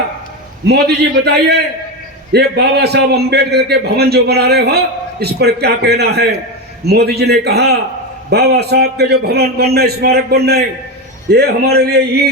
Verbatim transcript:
मोदी जी बताइए, ये बाबा साहब अम्बेडकर के भवन जो बना रहे हो इस पर क्या कहना है? मोदी जी ने कहा बाबा साहब के जो भवन बन रहे, स्मारक बन रहे, ये हमारे लिए